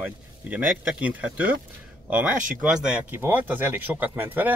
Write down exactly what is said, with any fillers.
Ugye megtekinthető. A másik gazdája, aki volt, az elég sokat ment vele,